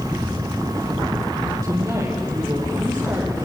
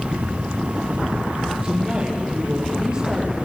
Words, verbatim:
Tonight, we will restart